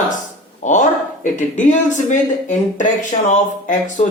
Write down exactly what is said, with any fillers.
or it deals with interaction of exogenous